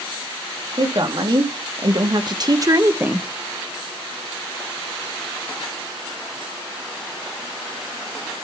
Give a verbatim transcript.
They've got money and don't have to teach or anything.